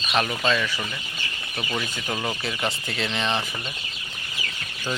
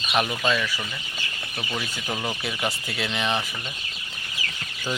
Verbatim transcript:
ভালো পায় আসলে, তো পরিচিত লোকের কাছ থেকে নেওয়া আসলে। তো